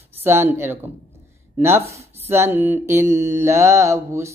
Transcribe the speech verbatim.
সান এরকম নাফসান ইল্লা